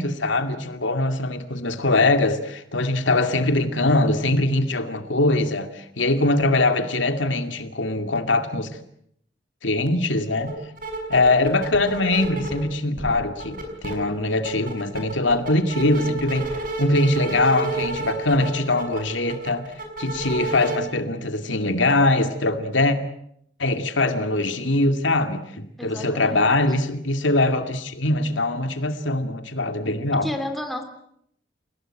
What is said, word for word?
sabe? Eu tinha um bom relacionamento com os meus colegas, então a gente estava sempre brincando, sempre rindo de alguma coisa. E aí, como eu trabalhava diretamente com contato com os clientes, né? É, era bacana também, porque sempre tinha, claro que tem um lado negativo, mas também tem o lado positivo. Sempre vem um cliente legal, um cliente bacana que te dá uma gorjeta, que te faz umas perguntas assim legais, que troca uma ideia, que te faz um elogio, sabe? Pelo seu Exatamente. trabalho. Isso, isso eleva a autoestima, te dá uma motivação, uma motivada, é bem E legal. querendo ou não,